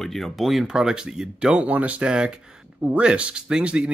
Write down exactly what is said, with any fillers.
but, you know, bullion products that you don't want to stack, risks, things that you need